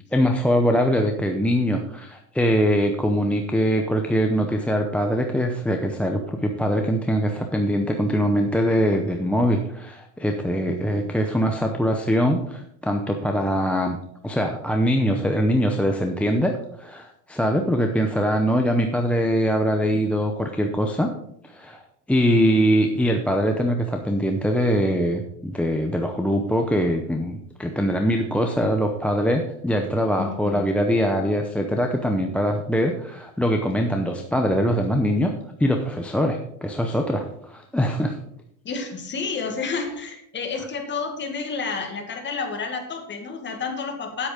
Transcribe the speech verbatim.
Es más favorable de que el niño eh, comunique cualquier noticia al padre que sea que sean los propios padres quienes tengan que estar pendientes continuamente de- del móvil. Este, es que es una saturación tanto para, o sea, al niño, se- el niño se desentiende, ¿sabes? Porque pensará, no, ya mi padre habrá leído cualquier cosa. Y, y el padre tener que estar pendiente de, de- de los grupos que, que tendrán mil cosas, los padres, ya el trabajo, la vida diaria, etcétera, que también para ver lo que comentan los padres de los demás niños y los profesores, que eso es otra. Y- Sí, o sea, eh, es que todos tienen la, la carga laboral a tope, ¿no? O sea, tanto los papás